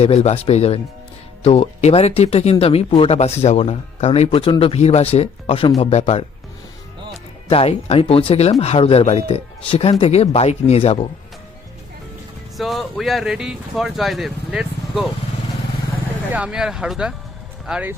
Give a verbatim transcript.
Level বাস পেয়ে যাবেন। তো এবারের ট্রিপটা কিন্তু আমি পুরোটা বাসে যাব না, কারণ এই প্রচণ্ড ভিড় বাসে অসম্ভব ব্যাপার। তাই আমি পৌঁছে গেলাম হারুদার বাড়িতে, সেখান থেকে বাইক নিয়ে যাব। So we are ready for Joydeb, let's go. আমি আর হারুদা আর এই